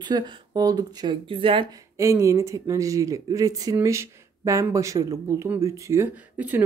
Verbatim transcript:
oldukça güzel. En yeni teknolojiyle üretilmiş. Ben başarılı buldum ütüyü. Ütünün